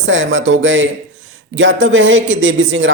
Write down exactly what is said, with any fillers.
सहमत हो गए। ज्ञातव्य है कि देवी सिंह